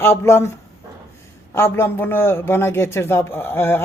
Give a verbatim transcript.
ablam ablam bunu bana getirdi.